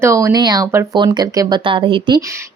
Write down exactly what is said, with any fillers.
तो उन्हें यहाँ पर फ़ोन करके बता रही थी